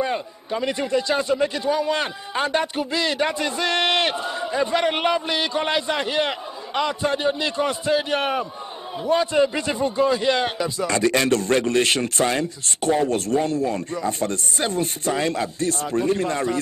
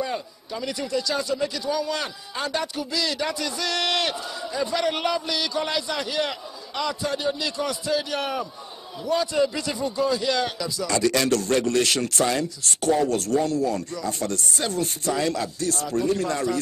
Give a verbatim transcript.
Well, Community with a chance to make it one one, and that could be, that is it. A very lovely equalizer here at the Nikon Stadium. What a beautiful goal here. At the end of regulation time, score was one one, and for the seventh time at this preliminary